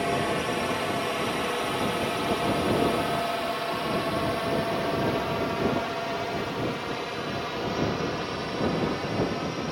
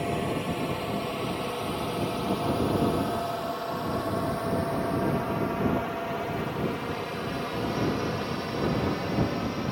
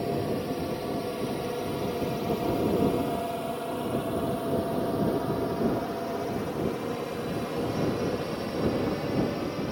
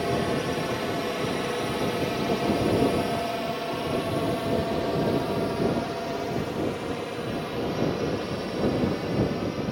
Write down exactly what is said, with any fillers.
(no speech)